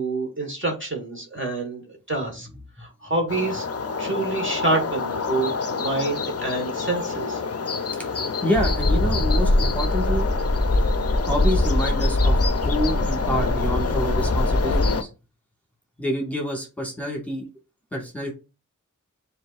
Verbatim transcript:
instructions and tasks. Hobbies truly sharpen both mind and senses. Yeah, and you know, most importantly, hobbies remind us of who we are beyond our responsibilities. They give us personality, personal,